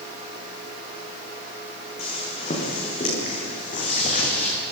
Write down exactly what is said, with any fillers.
(no speech)